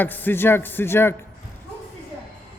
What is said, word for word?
Sıcak sıcak.